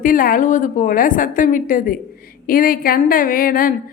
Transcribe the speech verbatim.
ஆழ்வது போல சத்தமிட்டது. இதை கண்ட வேடன்